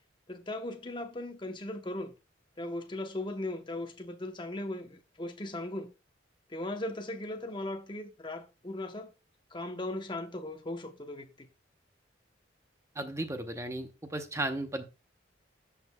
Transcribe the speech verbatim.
तर त्या गोष्टीला आपण कन्सिडर करून, त्या गोष्टीला सोबत नेऊन, त्या गोष्टीबद्दल चांगल्या गो गोष्टी सांगून, तेव्हा जर तसं केलं तर मला वाटतं की राग पूर्ण असा काल्म डाउन शांत होऊ होऊ शकतो तो व्यक्ती. अगदी बरोबर आहे आणि खूपच छान पद